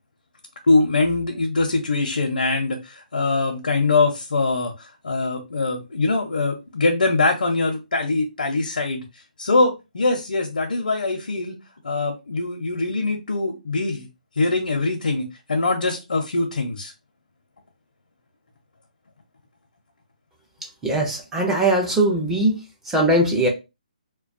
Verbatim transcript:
to mend the situation and uh, kind of uh, uh, uh, you know uh, get them back on your pally pally side. So yes, yes, that is why I feel uh, you you really need to be hearing everything and not just a few things. Yes, and I also we sometimes hear